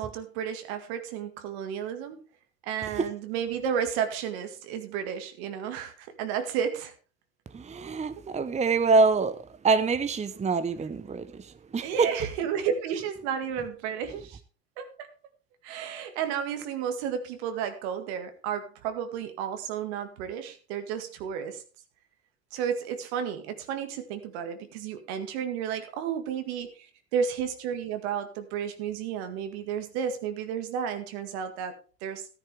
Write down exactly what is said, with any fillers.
a lot of British efforts in colonialism, and maybe the receptionist is British, you know, and that's it. Okay, well, and maybe she's not even British. Yeah, maybe she's not even British. And obviously, most of the people that go there are probably also not British. They're just tourists. So it's it's funny. It's funny to think about it because you enter and you're like, oh, maybe there's history about the British Museum. Maybe there's this. Maybe there's that. And turns out that there's